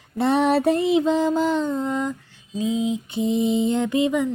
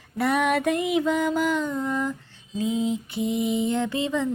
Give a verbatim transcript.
నా దైవమా నీకే అభివందనం.